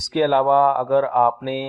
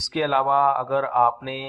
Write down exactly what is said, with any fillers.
इसके अलावा अगर आपने